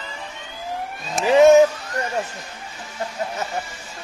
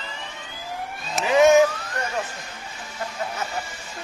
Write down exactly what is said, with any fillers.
(no speech)